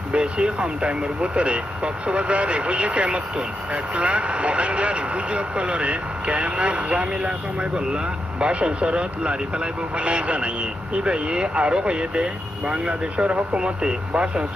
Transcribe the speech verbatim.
বেশি কম টাইমের ভিতরে কক্সবাজার রিফিউজি ক্যাম্পতন এক লাখ রোহিঙ্গা রিফিউজি সকলরে ক্যাম্প জামিলা কমাই বললা ভাষণ সরত লারি ফেলাইব বলে জানাইয়ে ইবাইয়ে আরো হয়ে দে বাংলাদেশের হুকুমতে ভাষণ